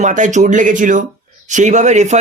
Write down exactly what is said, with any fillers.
মাথায় চোট লেগেছিল, সেইভাবে রেফারি